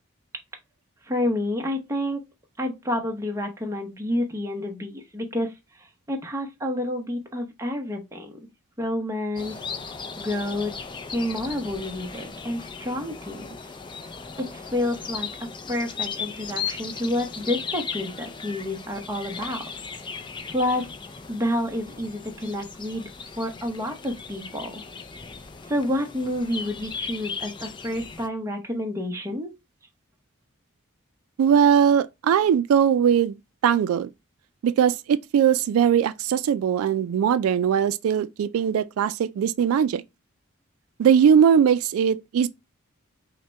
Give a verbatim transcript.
For me, I think I'd probably recommend Beauty and the Beast because it has a little bit of everything: romance, growth, memorable music, and strong themes. It feels like a perfect introduction to what Disney Princess movies are all about. Plus, Belle is easy to connect with for a lot of people. So, what movie would you choose as a first time recommendation? Well, I'd go with Tangled because it feels very accessible and modern while still keeping the classic Disney magic. The humor makes it eas-